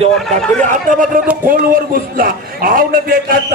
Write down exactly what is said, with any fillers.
आता मात्र तो खोलवर घुसला. आव न